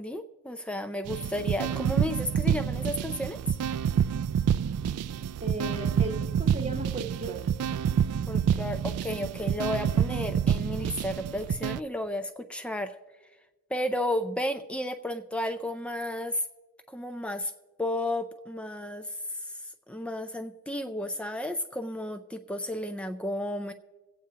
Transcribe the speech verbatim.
¿Sí? O sea, me gustaría. ¿Cómo me dices que se llaman esas canciones? Eh, el disco se llama Folklore. Folklore, ok, ok, lo voy a poner en mi lista de reproducción y lo voy a escuchar. Pero ven, y de pronto algo más, como más pop, más, más antiguo, ¿sabes? Como tipo Selena Gómez.